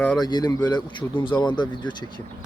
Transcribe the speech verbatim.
Ara gelin böyle uçurduğum zaman da video çekeyim.